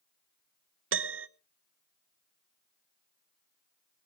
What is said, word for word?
(no speech)